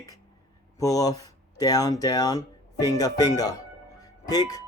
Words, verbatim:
pull off, down, down, finger, finger. Pick,